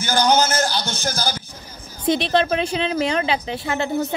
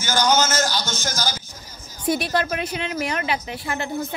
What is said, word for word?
জিয়া রহমানের আদর্শে যারা সিটি কর্পোরেশনের মেয়র ডাক্তার সাদাত হোসেন